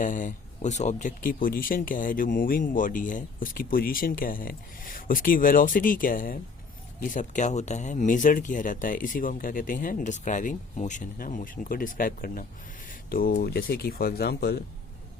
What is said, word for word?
क्या है, उस ऑब्जेक्ट की पोजीशन क्या है, जो मूविंग बॉडी है उसकी पोजीशन क्या है, उसकी वेलोसिटी क्या है, ये सब क्या होता है, मेजर किया जाता है। इसी को हम क्या कहते हैं, डिस्क्राइबिंग मोशन, है ना, मोशन को डिस्क्राइब करना। तो जैसे कि फॉर एग्जांपल